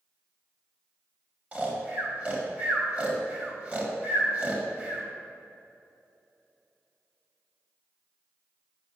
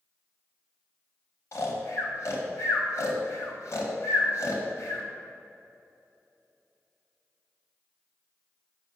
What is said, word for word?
(no speech)